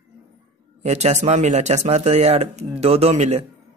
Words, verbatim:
ये चश्मा मिला, चश्मा तो यार दो दो मिले।